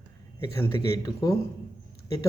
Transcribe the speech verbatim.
এখান থেকে এইটুকু, এটা